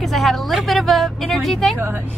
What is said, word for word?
because I had a little bit of a energy oh thing. God.